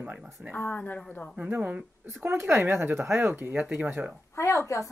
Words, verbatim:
もありますね。ああ、なるほど。でもこの機会に皆さんちょっと早起きやっていきましょうよ。早起きは